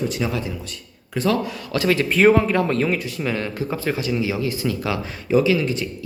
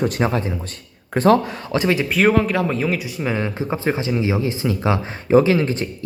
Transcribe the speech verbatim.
또 지나가야 되는 거지. 그래서 어차피 이제 비율 관계를 한번 이용해 주시면 그 값을 가지는 게 여기 있으니까 여기 있는 게 이제